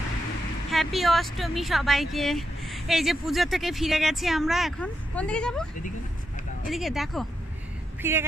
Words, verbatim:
Happy Ashtami সবাইকে। এই যে পুজো থেকে ফিরে গেছি আমরা, এখন কোন দিকে যাবো? এদিকে দেখো ফিরে